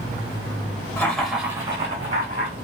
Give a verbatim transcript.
(no speech)